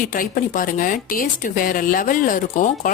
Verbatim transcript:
Try பண்ணி பாருங்க. Taste வேற லெவல்ல இருக்கும்.